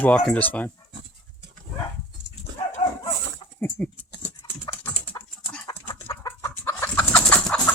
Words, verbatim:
Walking just fine.